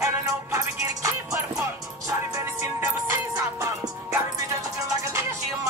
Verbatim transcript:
And I know Poppy get a key for the fuck. Shawty better seen the devil sees I follow. Got a bitch that looking like a Leah, she a